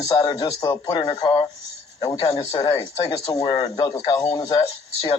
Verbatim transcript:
decided just to put her in the car, and we kind of just said, hey, take us to where Douglas Calhoun is at. She had